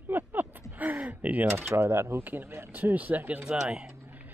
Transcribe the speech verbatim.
He's going to throw that hook in about two seconds, eh?